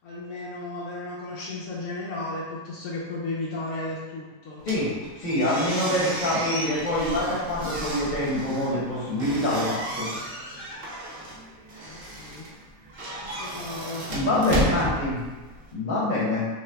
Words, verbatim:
Almeno avere una conoscenza generale piuttosto che proprio imitare del tutto. Sì, sì, almeno per capire, poi in base a quanto c'è tempo, poi le possibilità lo faccio. Va bene, Marti, va bene.